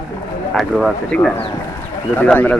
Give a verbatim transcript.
আগ্রহ আছে, ঠিক না? যদি আপনারা